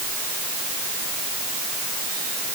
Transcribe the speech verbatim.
(no speech)